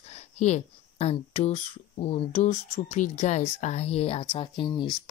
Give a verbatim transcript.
here, and those, those stupid guys are here attacking his